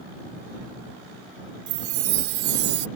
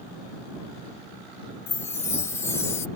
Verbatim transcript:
(no speech)